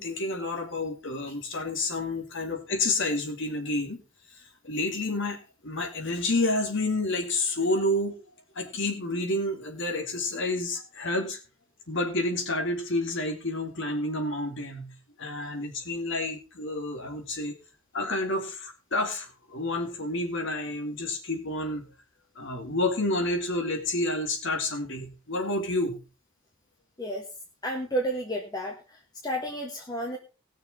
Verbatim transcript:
thinking a lot about um, starting some kind of exercise routine again. Lately, my my energy has been like so low. I keep reading that exercise helps, but getting started feels like you know climbing a mountain, and it's been like uh, I would say a kind of tough one for me. But I am just keep on uh, working on it. So let's see. I'll start someday. What about you? Yes, I'm totally get that. Starting it's on